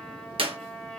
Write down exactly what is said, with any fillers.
(no speech)